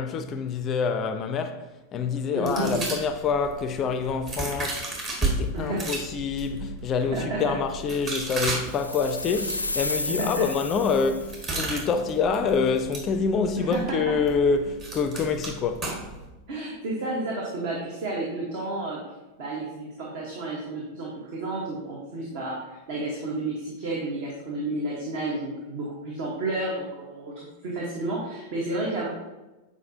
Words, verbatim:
Même chose que me disait euh, ma mère. Elle me disait oh, la première fois que je suis arrivé en France, c'était impossible. J'allais au supermarché, je ne savais pas quoi acheter. Et elle me dit ah bah maintenant, euh, je trouve des tortillas, euh, elles sont quasiment aussi bonnes que, que, qu'au Mexique, quoi. C'est ça, c'est ça, parce que bah, tu sais, avec le temps, euh, bah, les exportations elles sont de plus en plus présentes. En plus, bah, la gastronomie mexicaine et la gastronomie latina, ils ont beaucoup plus d'ampleur, donc on retrouve plus facilement. Mais c'est vrai qu'il y a